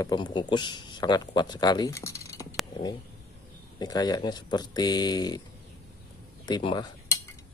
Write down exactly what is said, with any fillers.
Pembungkus sangat kuat sekali. Ini, ini kayaknya seperti timah.